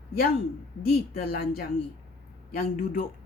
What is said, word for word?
yang ditelanjangi, yang duduk